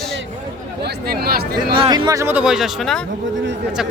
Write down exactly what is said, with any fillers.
তিন মাসের মতো বয়স আসবে না? আচ্ছা